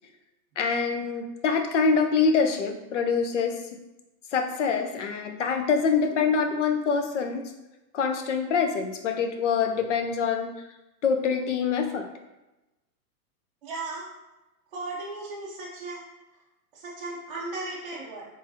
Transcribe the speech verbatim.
And that kind of leadership produces success, and that doesn't depend on one person's constant presence, but it uh, depends on total team effort. Yeah, coordination is such a such an underrated word.